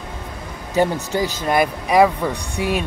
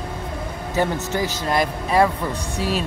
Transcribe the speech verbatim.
demonstration I've ever seen